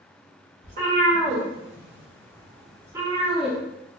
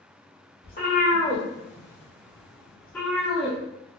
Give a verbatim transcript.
Sao? Sao?